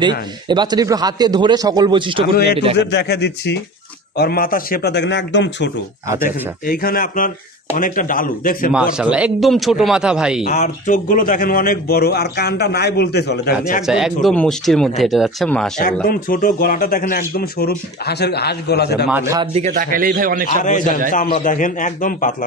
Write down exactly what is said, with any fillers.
এই বাচ্চাটি একটু হাতে ধরে সকল বৈশিষ্ট্যগুলো দেখা দিচ্ছি। আর মাথার শেপটা দেখেন একদম ছোট, দেখেন এইখানে আপনার অনেকটা ডালু দেখছেন, মাশাআল্লাহ একদম ছোট মাথা ভাই। আর চোখগুলো দেখেন অনেক বড়, আর কানটা নাই বলতে চলে, দেখেন একদম মুষ্টির মধ্যে এটা যাচ্ছে, মাশাআল্লাহ একদম ছোট। গলাটা দেখেন একদম সরু হাঁসের হাঁস গলা, মাথার দিকে তাকাইলেই ভাই অনেকটা বোঝা যায়। চামড়া দেখেন একদম পাতলা।